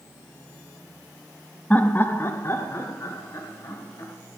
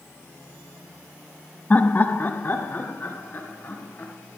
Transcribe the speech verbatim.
(no speech)